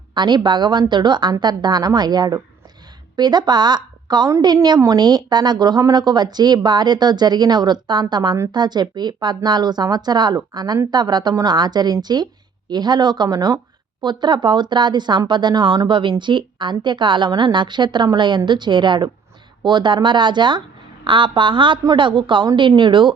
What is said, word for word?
అని భగవంతుడు అంతర్ధానం అయ్యాడు. పిదప కౌండిన్య ముని తన గృహమునకు వచ్చి భార్యతో జరిగిన వృత్తాంతమంతా చెప్పి పద్నాలుగు సంవత్సరాలు అనంత వ్రతమును ఆచరించి ఇహలోకమును పుత్ర పౌత్రాది సంపదను అనుభవించి అంత్యకాలమున నక్షత్రముల యందు చేరాడు. ఓ ధర్మరాజా, ఆ మహాత్ముడగు కౌండిన్యుడు